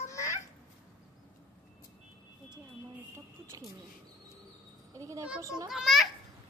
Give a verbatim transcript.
এই যে আমার একটা পুচকি মেয়ে, এদিকে দেখো শোনো।